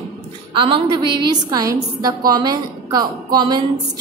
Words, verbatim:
Among the various kinds, the common, co commonest